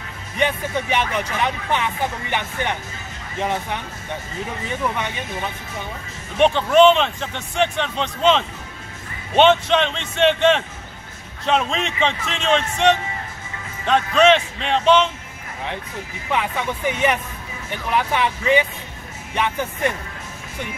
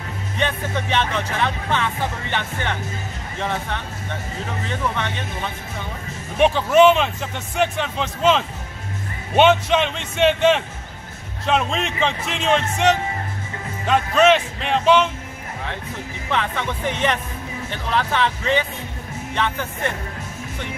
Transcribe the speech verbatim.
Yes, it could be a gotcha. I would pass up and read and say that. You understand? That you don't read over again, Romans six and one? The book of Romans, chapter six and verse one. What shall we say then? Shall we continue in sin, that grace may abound? Alright, so the pastor will say yes. And all that grace, you have to sin.